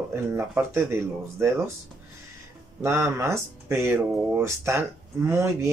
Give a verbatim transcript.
en la parte de los dedos nada más, pero están muy bien.